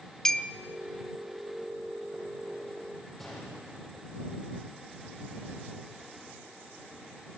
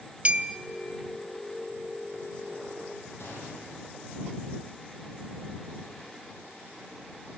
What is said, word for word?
(no speech)